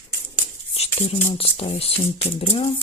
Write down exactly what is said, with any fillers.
четырнадцатое сентября